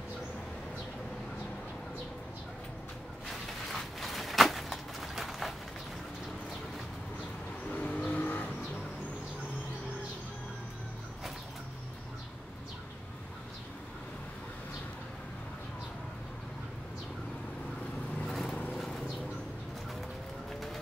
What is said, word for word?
(no speech)